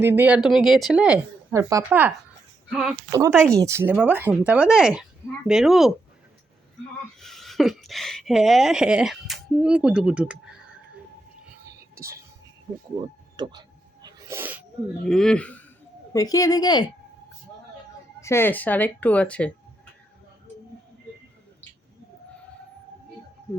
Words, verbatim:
দিদি আর তুমি গিয়েছিলে আর পাপা? হ্যাঁ। কোথায় গিয়েছিলে বাবা? হেমতাবাদে? বেরু? হ্যাঁ হ্যাঁ কুটু কুটু কুটু হুম দেখি এদিকে শেষ, আর একটু আছে।